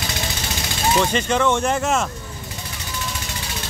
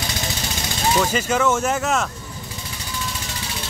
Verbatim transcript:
कोशिश करो, हो जाएगा।